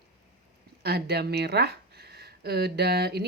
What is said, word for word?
ada merah, dan ini